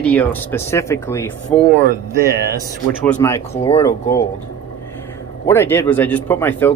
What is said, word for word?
video specifically for this, which was my colloidal gold. What I did was I just put my filter